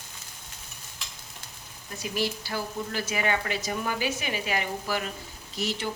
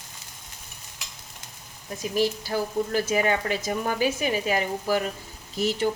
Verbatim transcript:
પછી મીઠો પુડલો જ્યારે આપણે જમવા બેસીએ ને ત્યારે ઉપર ઘી ચોખ્ખું